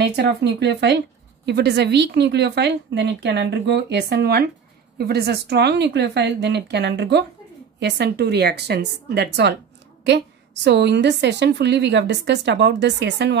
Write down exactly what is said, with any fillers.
Nature of nucleophile. If it is a weak nucleophile, then it can undergo S N one. If it is a strong nucleophile, then it can undergo S N two reactions. That's all. Okay. So in this session fully we have discussed about this S N one